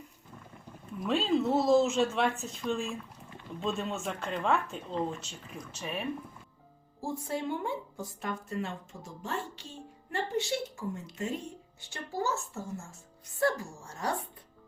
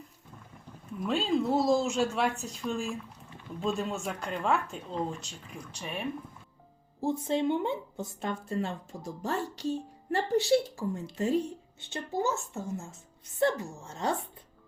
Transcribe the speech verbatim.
Минуло вже двадцять хвилин. Будемо закривати овочі ключем. У цей момент поставте нам вподобайки, напишіть коментарі, щоб у вас та у нас все було гаразд.